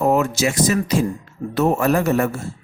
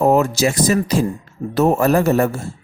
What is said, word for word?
और ज़ैक्सैंथिन दो अलग अलग